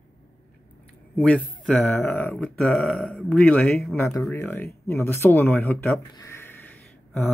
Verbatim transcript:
with uh, with the relay, not the relay, you know, the solenoid hooked up.